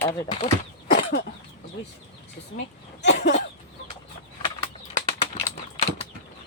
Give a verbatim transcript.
Ari ako. Uy, excuse me.